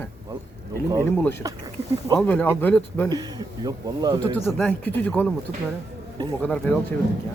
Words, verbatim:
Elim, elim bulaşır. Al böyle, al böyle tut böyle. Yok vallahi. Tut tut tut. Lan küçücük oğlum bu, tut böyle. Oğlum o kadar pedal çevirdik ya.